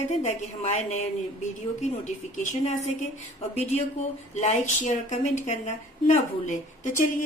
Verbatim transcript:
ताकि हमारे नए नए वीडियो की नोटिफिकेशन आ सके और वीडियो को लाइक शेयर और कमेंट करना ना भूलें। तो चलिए